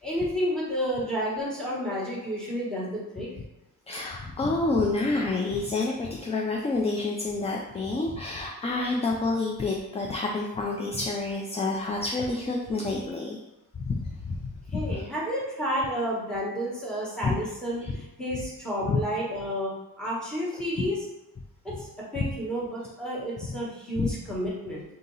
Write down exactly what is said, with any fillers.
Anything with uh, dragons or magic usually does the trick. Oh, nice. Any particular recommendations in that vein? I'm double a bit, but haven't found a series that has really hooked me lately. Hey, have you tried uh, Brandon's uh, Sanderson, his Stormlight uh, Archive series? It's epic, you know, but uh, it's a huge commitment.